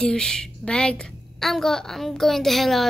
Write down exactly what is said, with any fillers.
douchebag. I'm go I'm going the hell out.